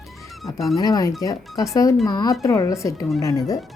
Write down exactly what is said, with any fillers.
അപ്പോൾ അങ്ങനെ വാങ്ങിച്ച കസവിന് മാത്രമുള്ള സെറ്റ് മുണ്ടാണിത്.